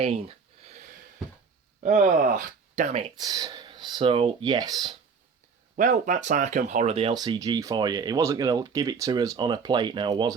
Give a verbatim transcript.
Oh, damn it. So, yes. Well, that's Arkham Horror, the L C G for you. It wasn't going to give it to us on a plate now, was it?